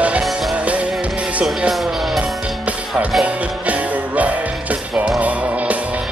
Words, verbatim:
สวยงามหากคงนั้นมีอะไรจะบอก